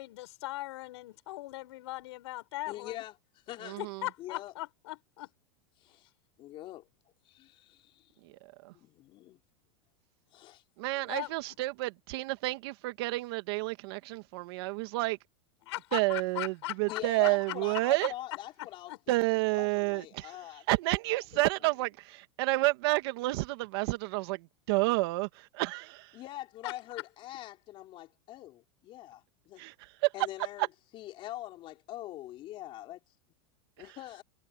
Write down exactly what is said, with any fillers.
the siren and told everybody about that one. Yeah. Mm-hmm. Yeah. Yep. Yeah. Man, yep. I feel stupid. Tina, thank you for getting the daily connection for me. I was like, uh, but, uh, what? That's what I was thinking. Uh, and then you said it, and I was like, and I went back and listened to the message, and I was like, duh. Yeah, it's when I heard act, and I'm like, oh, yeah. And then I heard C L, and I'm like, oh, yeah, that's...